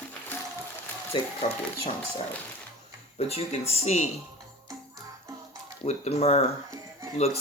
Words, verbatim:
take a couple of chunks out. But you can see with the myrrh, looks